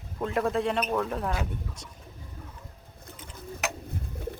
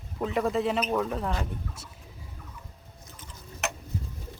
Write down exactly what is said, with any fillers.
ফুলটা কোথায় যেন পড়লো, দাঁড়া দিচ্ছি।